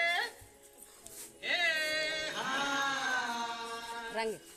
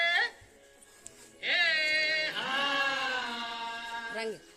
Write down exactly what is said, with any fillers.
रंग